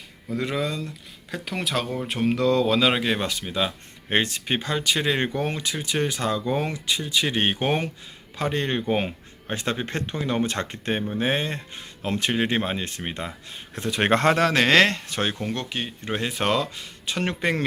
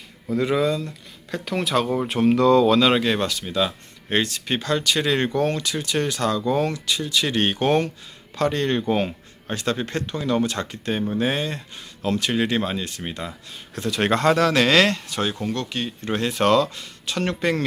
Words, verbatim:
오늘은 패통 작업을 좀 더 원활하게 해봤습니다. 에이치피 팔칠일공, 칠칠사공, 칠칠이공, 팔이일공 아시다시피 패통이 너무 작기 때문에 넘칠 일이 많이 있습니다. 그래서 저희가 하단에 저희 공급기로 해서 천육백 밀리미터